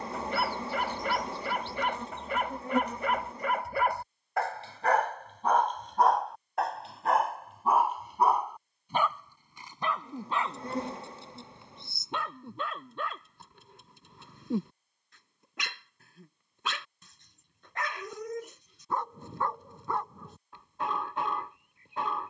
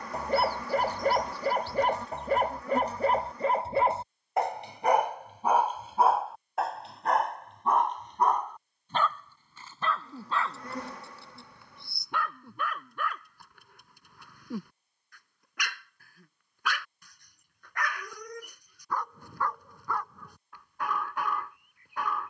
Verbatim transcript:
(no speech)